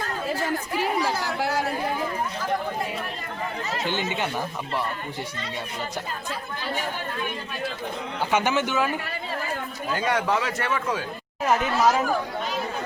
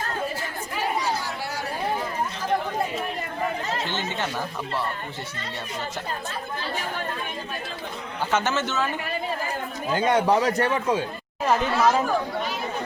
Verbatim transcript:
చెల్లింది కన్నా అబ్బా పూసేసింది గ్యాప్లో. ఆ కంట మీద చూడండి, ఏం కాదు బాబాయ్ చేయబట్టుకోవే అది మారండి.